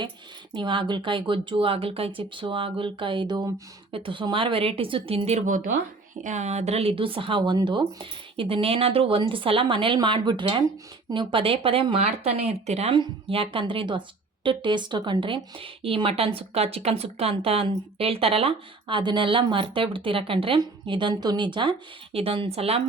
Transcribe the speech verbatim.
ನೀವು ಹಾಗಲಕಾಯಿ ಗೊಜ್ಜು, ಹಾಗಲಕಾಯಿ ಚಿಪ್ಸು, ಹಾಗಲಕಾಯಿದು ಇವತ್ತು ಸುಮಾರು ವೆರೈಟೀಸು ತಿಂದಿರ್ಬೋದು. ಅದರಲ್ಲಿ ಇದು ಸಹ ಒಂದು. ಇದನ್ನೇನಾದರೂ ಒಂದು ಸಲ ಮನೇಲಿ ಮಾಡಿಬಿಟ್ರೆ ನೀವು ಪದೇ ಪದೇ ಮಾಡ್ತಾನೆ ಇರ್ತೀರ. ಯಾಕಂದರೆ ಇದು ಅಷ್ಟು ಟೇಸ್ಟು ಕಣ್ರಿ. ಈ ಮಟನ್ ಸುಕ್ಕ, ಚಿಕನ್ ಸುಕ್ಕ ಅಂತ ಹೇಳ್ತಾರಲ್ಲ, ಅದನ್ನೆಲ್ಲ ಮರ್ತೇ ಬಿಡ್ತೀರ ಕಣ್ರಿ. ಇದಂತೂ ನಿಜ. ಇದೊಂದು ಸಲ